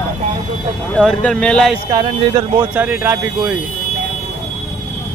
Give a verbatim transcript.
और इधर मेला इस कारण से इधर बहुत सारी ट्रैफिक हुई।